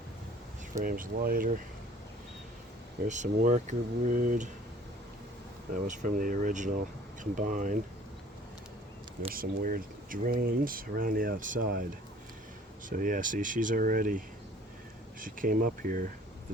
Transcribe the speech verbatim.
This frame's lighter. There's some worker wood. That was from the original combine. There's some weird drones around the outside. So yeah, see, she's already, she came up here